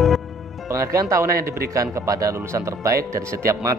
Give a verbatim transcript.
Penghargaan tahunan yang diberikan kepada lulusan terbaik dari setiap mata